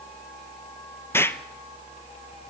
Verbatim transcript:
(no speech)